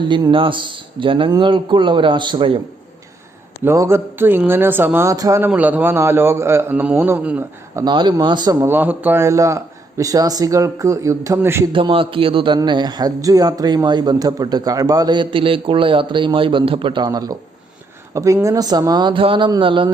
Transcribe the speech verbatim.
ലിന്നാസ്, ജനങ്ങൾക്കുള്ള ഒരാശ്രയം. ലോകത്ത് ഇങ്ങനെ സമാധാനമുള്ള അഥവാ നാ ലോക മൂന്ന് നാല് മാസം അല്ലാഹു തആല വിശ്വാസികൾക്ക് യുദ്ധം നിഷിദ്ധമാക്കിയതു തന്നെ ഹജ്ജ് യാത്രയുമായി ബന്ധപ്പെട്ട് കഅബാലയത്തിലേക്കുള്ള യാത്രയുമായി ബന്ധപ്പെട്ടാണല്ലോ. അപ്പോൾ ഇങ്ങനെ സമാധാനം നിലനിൽ